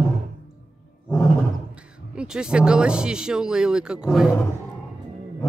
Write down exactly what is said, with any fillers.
Ничего себе, голосище у Лейлы какой.